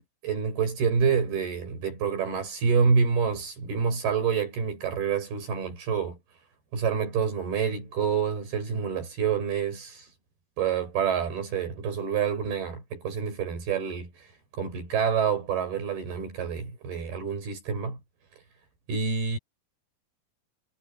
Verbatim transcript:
En cuestión de, de, de programación vimos, vimos algo ya que en mi carrera se usa mucho usar métodos numéricos, hacer simulaciones para, para, no sé, resolver alguna ecuación diferencial complicada o para ver la dinámica de, de algún sistema.